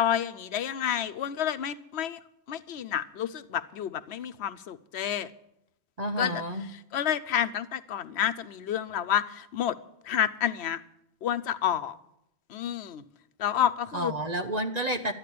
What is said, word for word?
จอยอย่างนี้ได้ยังไงอ้วนก็เลยไม่ไม่ไม่อินอะรู้สึกแบบอยู่แบบไม่มีความสุขเจ้อ่าฮะก็ก็เลยแพลนตั้งแต่ก่อนหน่าจะมีเรื่องแล้วว่าหมดฮัทอันเนี้ยอ้วนจะออกอืมแล้วออกก็อ๋อคือ แล้วอ้วนก็เลยตัด